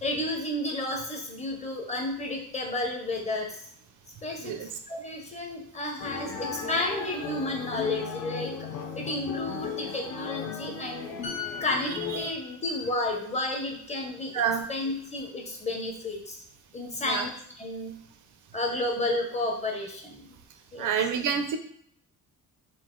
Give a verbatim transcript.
reducing the losses due to unpredictable weathers. Space Yes. exploration uh, has expanded human knowledge, like it improved the technology and connected the world. While it can be Yeah. expensive, its benefits in Yeah. science and uh, global cooperation. And Yes. we can see